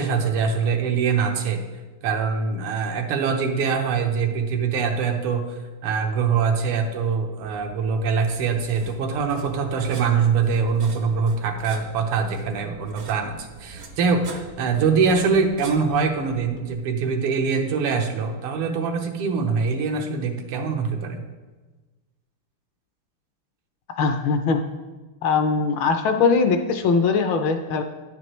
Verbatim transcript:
আছে যে আসলে এলিয়েন আছে। কারণ একটা লজিক দেয়া হয় যে পৃথিবীতে এত এত গ্রহ আছে, এত গুলো গ্যালাক্সি আছে, তো কোথাও না কোথাও তো আসলে মানুষ বাদে অন্য কোনো গ্রহ থাকার কথা যেখানে অন্য প্রাণ আছে। যাই হোক, যদি আসলে কেমন হয় কোনোদিন যে পৃথিবীতে এলিয়েন চলে আসলো, তাহলে তোমার কাছে কি মনে হয় এলিয়েন আসলে দেখতে কেমন হতে পারে? আম, আশা করি দেখতে সুন্দরই হবে।